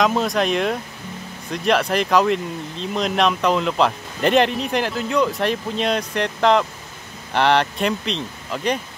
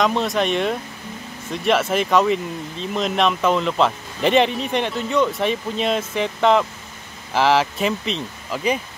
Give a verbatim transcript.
Nama saya sejak saya kahwin lima enam tahun lepas. Jadi hari ni saya nak tunjuk saya punya setup uh, camping. Okay.